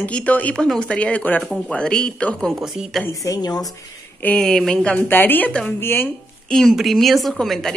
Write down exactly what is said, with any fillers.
Y pues me gustaría decorar con cuadritos, con cositas, diseños. Eh, me encantaría también imprimir sus comentarios